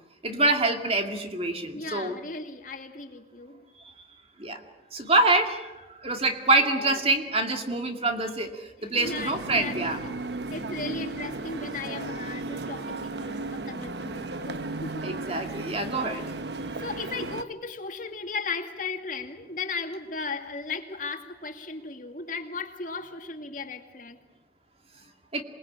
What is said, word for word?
It's gonna help in every situation. Yeah, So really, I agree with you. yeah. So go ahead. It was like quite interesting. I'm just moving from the sa- the place to Yeah, no friend. Yeah. exactly. It's really interesting when I am uh, just talking with you or conversing with you. Exactly. Yeah. Go ahead. So, if I go with the social media lifestyle trend, then I would uh, like to ask a question to you: that what's your social media red flag?